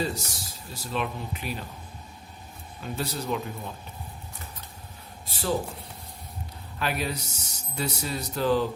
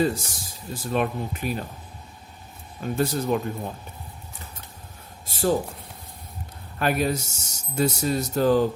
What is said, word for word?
This is a lot more cleaner, and this is what we want. So I guess this is the